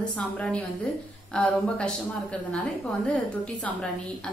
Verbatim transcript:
சாம்பிராணி வந்து ரொம்ப கஷ்டமா இருக்கிறதுனால இப்ப வந்து தொட்டி சாம்பிராணி